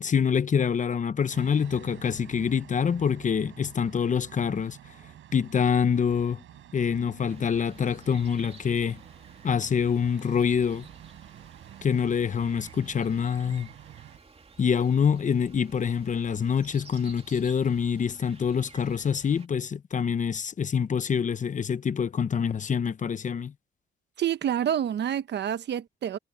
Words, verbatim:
si uno le quiere hablar a una persona, le toca casi que gritar porque están todos los carros pitando, eh, no falta la tractomula que hace un ruido que no le deja a uno escuchar nada. Y a uno, en- y por ejemplo, en las noches cuando uno quiere dormir y están todos los carros así, pues también es, es imposible ese, ese tipo de contaminación, me parece a mí. Sí, claro, una de cada siete